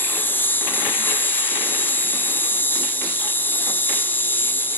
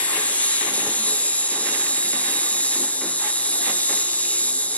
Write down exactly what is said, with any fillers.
(no speech)